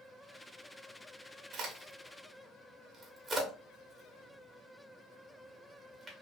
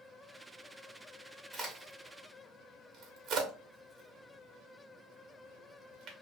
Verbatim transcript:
(no speech)